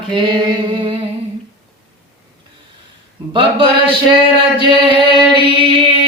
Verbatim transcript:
बबर शेर जेड़ी